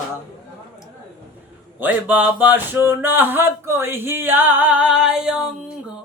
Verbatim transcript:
ওই বাবা সোনা কহিয়া অঙ্গ